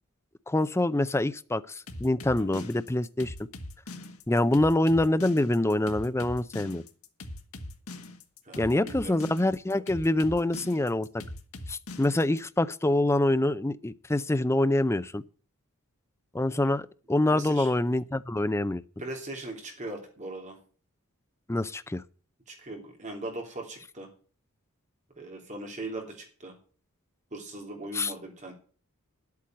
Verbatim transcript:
konsol mesela Xbox, Nintendo, bir de PlayStation. Yani bunların oyunları neden birbirinde oynanamıyor? Ben onu sevmiyorum. Yani yapıyorsanız abi her, herkes birbirinde oynasın yani ortak. Mesela Xbox'ta olan oyunu PlayStation'da oynayamıyorsun. Ondan sonra onlarda olan PlayStation, oyunu Nintendo'da oynayamıyorsun. PlayStation iki çıkıyor artık bu arada. Nasıl çıkıyor? Çıkıyor. Yani God of War çıktı. Ee, sonra şeyler de çıktı. Hırsızlık oyun vardı bir tane.